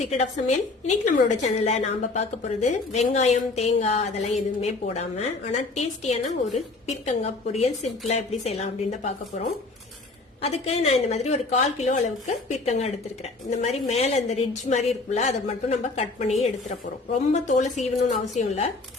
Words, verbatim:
Secret of சமையல். இன்னைக்கு நம்மளோட சேனல்ல நாம பார்க்க போறது வெங்காயம் தேங்காய் அதெல்லாம் எதுவுமே போடாம ஆனா டேஸ்டியான ஒரு பீர்க்கங்காய் பொரியல் சிம்பிளா எப்படி செய்யலாம் அப்படின்னு பார்க்க போறோம். அதுக்கு நான் இந்த மாதிரி ஒரு கால் கிலோ அளவுக்கு பீர்க்கங்காய் எடுத்திருக்கிறேன். இந்த மாதிரி மேல இந்த ரிட்ஜ் மாதிரி இருக்குல்ல அதை மட்டும் நம்ம கட் பண்ணி எடுத்துட போறோம். ரொம்ப தோலை சீவணும்னு அவசியம் இல்ல.